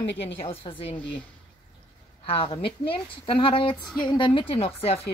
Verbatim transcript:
damit ihr nicht aus Versehen die Haare mitnehmt. Dann hat er jetzt hier in der Mitte noch sehr viel